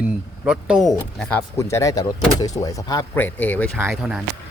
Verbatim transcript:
รถตู้นะครับคุณจะได้แต่รถตู้สวยๆสภาพเกรด A ไว้ใช้เท่านั้น